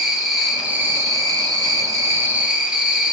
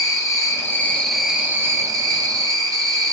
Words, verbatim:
(no speech)